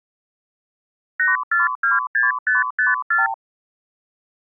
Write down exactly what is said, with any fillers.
(no speech)